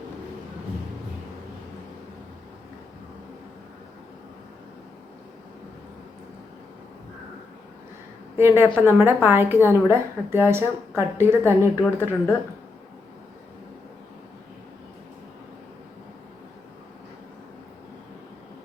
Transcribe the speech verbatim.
ഇതിൻ്റെ അപ്പം നമ്മുടെ പായ്ക്ക് ഞാനിവിടെ അത്യാവശ്യം കട്ടിയിൽ തന്നെ ഇട്ട് കൊടുത്തിട്ടുണ്ട്.